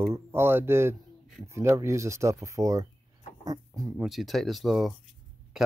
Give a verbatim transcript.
All I did, if you never used this stuff before, once you take this little